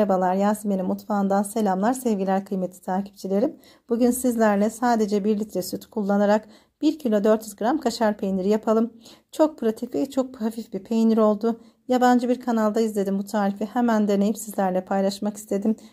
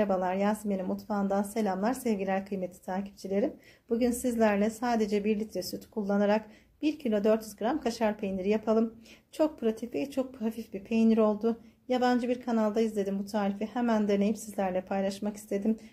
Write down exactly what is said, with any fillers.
Merhabalar, Yasemin'in mutfağından selamlar, sevgiler kıymetli takipçilerim. Bugün sizlerle sadece bir litre süt kullanarak bir kilo dört yüz gram kaşar peyniri yapalım. Çok pratik ve çok hafif bir peynir oldu. Yabancı bir kanalda izledim bu tarifi, hemen deneyip sizlerle paylaşmak istedim.